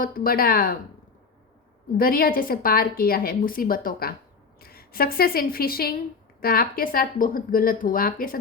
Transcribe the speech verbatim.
बहुत बड़ा दरिया जैसे पार किया है मुसीबतों का। सक्सेस इन फिशिंग, तो आपके साथ बहुत गलत हुआ, आपके साथ